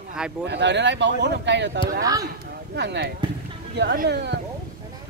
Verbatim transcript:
hai bốn. Từ nó lấy bốn bốn cây rồi từ đó. Cái thằng này. Giỡn